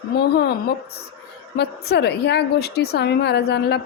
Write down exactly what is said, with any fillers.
मोह, मत्स मत्सर ह्या गोष्टी स्वामी महाराजांना